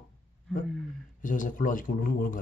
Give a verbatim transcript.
응? 그래서 그냥 골라가지고 오는 거야.